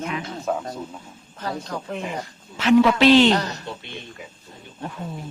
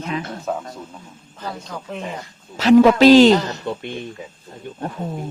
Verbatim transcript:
ค่ะสามศูนย์นะพันกว่าปีพันกว่าปีโอ้โห